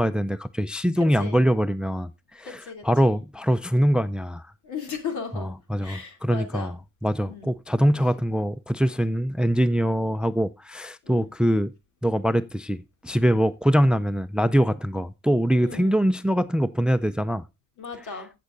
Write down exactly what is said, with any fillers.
가야 되는데 갑자기 시동이 안 그치. 걸려버리면 그치, 그치. 바로 바로 죽는 거 아니야. 어, 맞아. 맞아. 그러니까 맞아. 응, 꼭 자동차 같은 거 고칠 수 있는 엔지니어하고 또 그 너가 말했듯이 집에 뭐 고장 나면은 라디오 같은 거 또 우리 응, 생존 신호 같은 거 보내야 되잖아. 맞아.